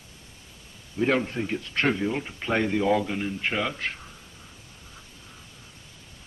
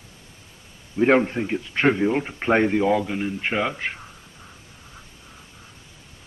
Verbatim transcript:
We don't think it's trivial to play the organ in church.